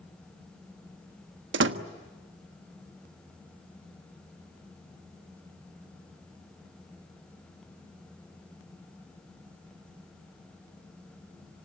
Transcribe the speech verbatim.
(no speech)